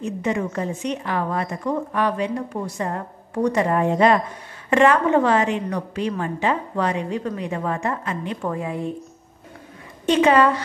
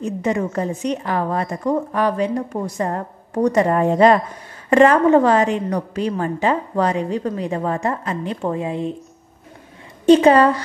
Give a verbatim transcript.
ఇద్దరూ కలిసి ఆ వాతకు ఆ వెన్నుపూస పూత రాయగా రాముల వారి నొప్పి మంట, వారి వీపు మీద వాత అన్నీ పోయాయి. ఇక